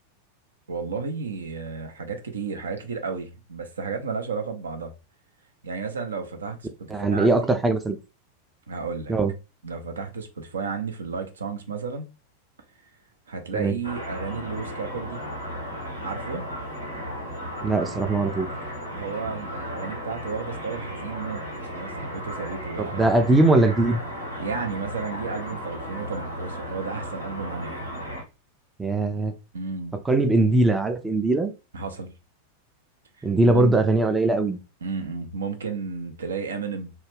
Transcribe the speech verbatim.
والله آه، حاجات كتير، حاجات كتير قوي، بس حاجات مالهاش علاقة ببعضها. يعني مثلا لو فتحت سبوتيفاي يعني ايه اكتر عندي، حاجه مثلا؟ هقول اه. لك. لو فتحت سبوتيفاي عندي في اللايك سونجز مثلا، تمام. هتلاقي اغاني لويس كابالدي. عارفه؟ لا الصراحه ما اعرفوش. هو الاغاني بتاعته واخده ستايل حزين موت، اللي هو صاحبته سابته طب ده وبتاع. قديم ولا جديد؟ يعني مثلا ليه ألبوم في ألفين وتمنتاشر، هو ده احسن ألبوم عنده. ياه. امم. فكرني بانديلا، عارف انديلا؟ حصل. انديلا برضه ممكن. اغانيها قليله قوي. امم ممكن تلاقي امينيم.